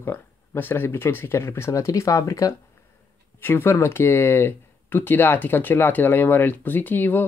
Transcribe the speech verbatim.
Qua basterà semplicemente schiacciare rappresentanti di fabbrica, ci informa che tutti i dati cancellati dalla memoria del dispositivo